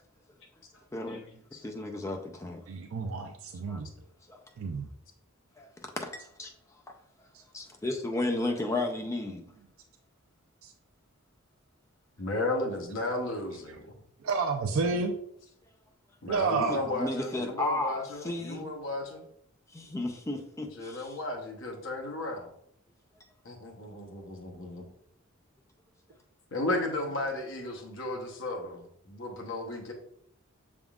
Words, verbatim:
Feel me? Get these niggas out the camp. Mm. This is the win Lincoln Riley need. Maryland is now losing. Oh, see? No, oh, nigga said, ah, see? You weren't watching. You should have watched. You could have turned it around. And look at them mighty Eagles from Georgia Southern whooping on weekend.